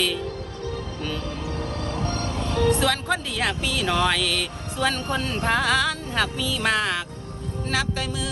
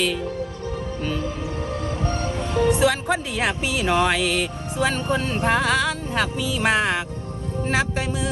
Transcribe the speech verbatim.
ส่วนคนดีหากมีหน่อยส่วนคนพาลหากมีมากนับใกล้มือ